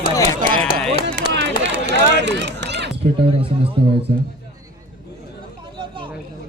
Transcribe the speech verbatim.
पेटावर असं नसतं व्हायचं.